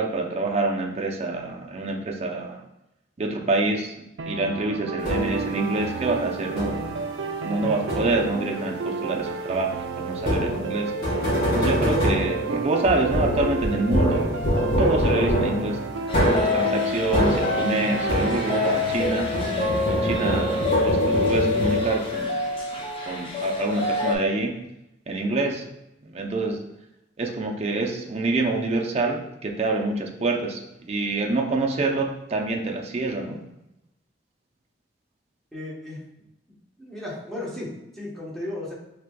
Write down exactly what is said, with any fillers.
para trabajar en una empresa, en una empresa de otro país y la entrevista es en, en inglés, ¿qué vas a hacer? No, no, no vas a poder no directamente postular esos trabajos por no saber el inglés. Entonces yo creo que, porque vos sabes, ¿no? Actualmente en el mundo todo se realiza en inglés, las transacciones, el comercio, el mismo China, en China pues, tú puedes comunicar con, con alguna persona de allí en inglés. Entonces es como que es un idioma universal que te abre muchas puertas y el no conocerlo también te la cierra, ¿no? Eh, eh, mira, bueno, sí, sí, como te digo, o sea,